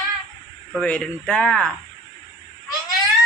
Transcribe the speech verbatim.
ഇപ്പോൾ വരും ട്ടാ.